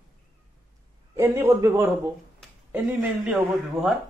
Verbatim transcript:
any কত ব্যবহার হবো এনি মেইনলি হবো ব্যবহার